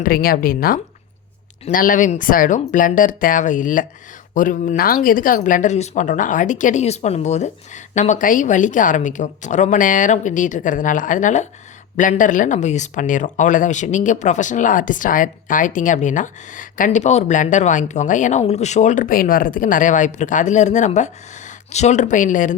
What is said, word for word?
பண்ணுறீங்க அப்படின்னா நல்லாவே மிக்ஸ் ஆகிடும். பிளெண்டர் தேவையில்லை. ஒரு நாங்கள் எதுக்காக பிளெண்டர் யூஸ் பண்ணுறோன்னா அடிக்கடி யூஸ் பண்ணும்போது நம்ம கை வலிக்க ஆரம்பிக்கும் ரொம்ப நேரம் கிண்டிகிட்டு இருக்கிறதுனால. அதனால் பிளெண்டரில் நம்ம யூஸ் பண்ணிடுறோம். அவ்வளோதான் விஷயம். நீங்கள் ப்ரொஃபஷனல் ஆர்டிஸ்ட் ஆயி ஆகிட்டிங்க அப்படின்னா கண்டிப்பாக ஒரு பிளெண்டர் வாங்கிக்கோங்க. ஏன்னா உங்களுக்கு ஷோல்டர் பெயின் வர்றதுக்கு நிறைய வாய்ப்பு இருக்குது. அதிலேருந்து நம்ம ஷோல்டர் பெயினில் இருந்து